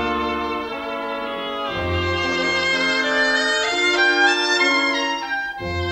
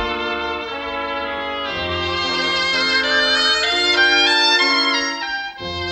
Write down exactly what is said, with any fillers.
(no speech)